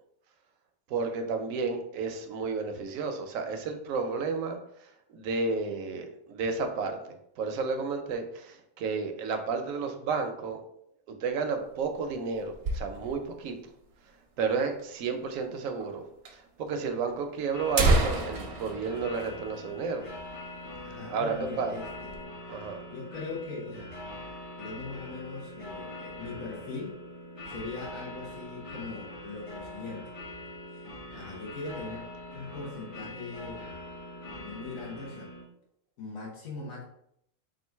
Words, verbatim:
porque también es muy beneficioso. O sea, es el problema de, de esa parte. Por eso le comenté que en la parte de los bancos, usted gana poco dinero, o sea, muy poquito, pero es cien por ciento seguro. Porque si el banco quiebra, el gobierno le retorna su dinero. Ahora, ¿qué pasa? Yo creo que, o sea, viendo más o menos eh, mi perfil, sería algo así como lo siguiente. Ah, yo quiero tener un porcentaje muy grande, o sea, máximo, máximo